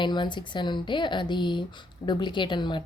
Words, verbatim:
Nine one six అని ఉంటే అది డూప్లికేట్ అనమాట.